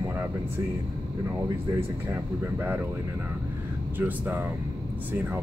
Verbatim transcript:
What I've been seeing, you know, all these days in camp we've been battling, and uh, just um, seeing how